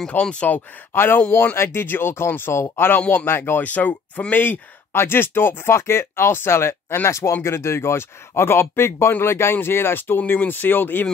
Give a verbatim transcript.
console. I don't want a digital console. I don't want that, guys. So for me, I just thought, fuck it, I'll sell it. And that's what I'm going to do, guys. I've got a big bundle of games here that's still new and sealed, even